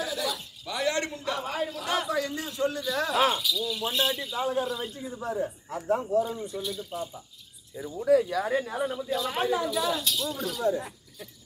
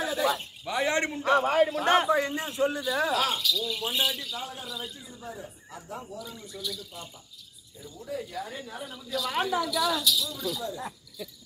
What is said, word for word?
வாயாடி முண்டா வாயாடி முண்டா பாப்பா என்ன சொல்லுது உன் பொண்டாட்டி தாளக்காரரை வச்சுக்கிது பாரு அதான் கோரன்னு சொல்லுது பாப்பா சரி விடு யாரே நேரம் நம்ம கூப்பிடுது பாரு